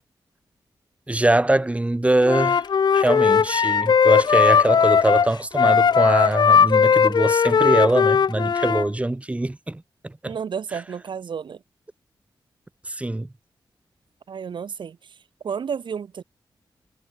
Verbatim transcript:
Já a da Glinda, realmente, eu acho que é aquela coisa, eu tava tão acostumado com a menina que dublou sempre ela, né, na Nickelodeon, que Não deu certo, não casou, né? sim. Ah, eu não sei. Quando eu vi um